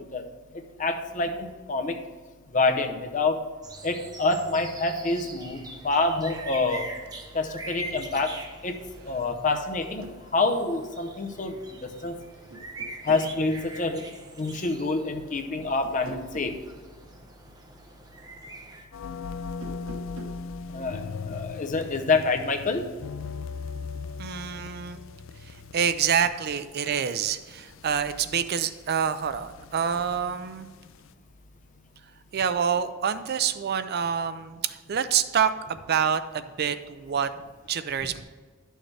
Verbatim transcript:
It acts like a comic guardian. Without it, Earth might have faced far more uh, catastrophic impacts. It's uh, fascinating how something so distant has played such a crucial role in keeping our planet safe. Uh, uh, is, that, is that right, Michael? Mm, exactly, it is. Uh, it's because, uh, hold on. Um, yeah, well, on this one, um, let's talk about a bit what Jupiter's